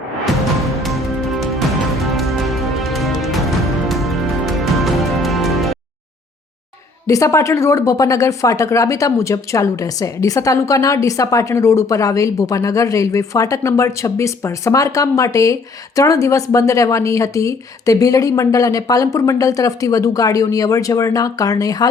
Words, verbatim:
Deesa Patan road Bhopanagar ફાટક રાબેતા મુજબ ચાલુ રહેશે। ડીસા તાલુકાના ડીસા પાટણ રોડ ઉપર આવેલ ભોપાનગર રેલવે ફાટક નંબર છવ્વીસ પર સમારકામ માટે ત્રણ દિવસ બંધ રહેવાની હતી। તે ભીલડી મંડળ અને પાલનપુર મંડળ તરફથી વધુ ગાડીઓની અવરજવરના કારણે હાલ